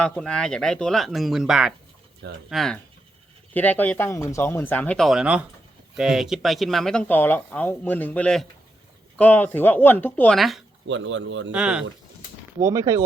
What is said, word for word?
คุณอาอยากได้ตัวละหนึ่งหมื่นบาทใช่อ่าที่แรกก็จะตั้งหมื่นสองหมื่นสามให้ต่อเลยเนาะแต่คิดไปคิดมาไม่ต้องต่อหรอกเอาหมื่นหนึ่งไปเลยก็ถือว่าอ้วนทุกตัวนะอ้วนอ้วนอ้วนอ่าวัวไม่เคย